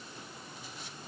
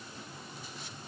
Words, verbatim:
(no speech)